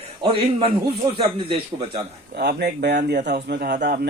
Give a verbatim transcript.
और इन मनहूसों से अपने देश को बचाना है। आपने एक बयान दिया था, उसमें कहा था आपने